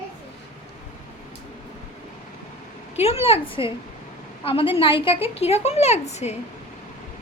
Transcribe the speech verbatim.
কিরকম লাগছে আমাদের নায়িকাকে? কিরকম লাগছে?